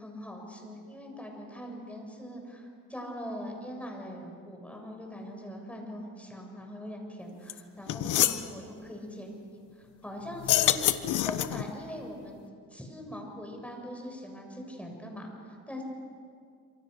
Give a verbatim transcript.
很好吃，因为感觉它里边是加了椰奶的缘故，然后就感觉整个饭就很香，然后有点甜，然后芒果又可以解腻。好像是相反，因为我们吃芒果一般都是喜欢吃甜的嘛，但是